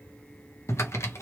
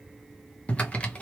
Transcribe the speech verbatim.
(no speech)